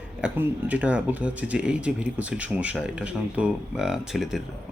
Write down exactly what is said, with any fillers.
এখন যেটা বলতে চাচ্ছি যে এই যে ভেরিকোসেল সমস্যা, এটা সাধারণত ছেলেদের